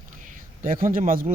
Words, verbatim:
তো এখন যে মাছগুলো